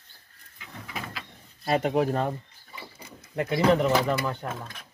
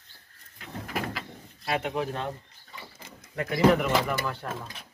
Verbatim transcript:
ऐ तको जनाब लकड़ी ना दरवाज़ा माशाअल्लाह।